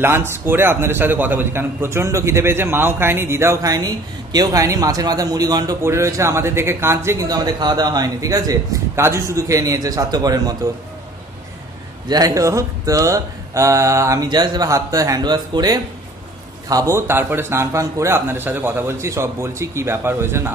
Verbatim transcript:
Lunch করে আপনাদের সাথে কথা বলছি, কারণ প্রচন্ড খিদে পেয়েছে। মাও খায়নি, দিদাও খায়নি, কেউ খায়নি। মাছের মাথা মুড়ি ঘন্ট পড়ে রয়েছে, আমাদের দেখে কাঁদছে, কিন্তু আমাদের খাওয়া দাওয়া হয়নি, ঠিক আছে। কাজু শুধু খেয়ে নিয়েছে স্বার্থপরের মতো। যাই হোক, তো আমি জাস্ট এবার হাতটা হ্যান্ড ওয়াশ করে খাবো, তারপরে স্নান ফান করে আপনাদের সাথে কথা বলছি, সব বলছি কি ব্যাপার হয়েছে না।